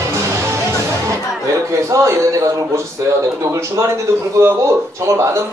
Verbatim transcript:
네, 이렇게 해서 얘네네 가족을 모셨어요. 네, 근데 오늘 주말인데도 불구하고 정말 많은